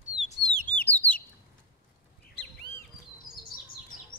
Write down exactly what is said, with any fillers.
(no speech)